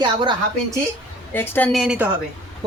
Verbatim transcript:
আবারও half inch extra নিয়ে নিতে হবে।